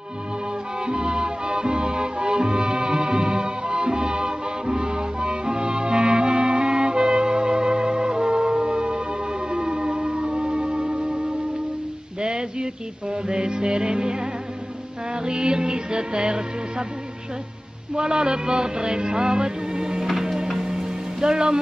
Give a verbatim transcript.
Des yeux qui fondaient, c'est les miens, un rire qui se perd sur sa bouche, voilà le portrait sans retouche de l'homme